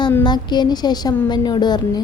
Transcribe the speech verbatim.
നന്നാക്കിയതിന് ശേഷം അമ്മ എന്നോട് പറഞ്ഞു,